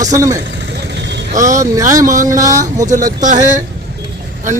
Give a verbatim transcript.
शासन में न्याय मांगना मुझे लगता है